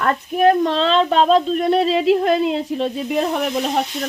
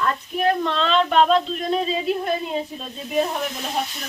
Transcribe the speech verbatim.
আজকে মা আর বাবা দুজনে রেডি হয়ে নিয়েছিল যে বের হবে বলে হসপিটাল